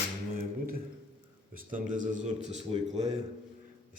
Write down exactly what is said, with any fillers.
має бути. Ось там, де зазор, це слой клею.